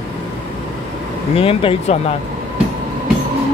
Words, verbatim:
明天北转啊。